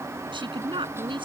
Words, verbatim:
She could not believe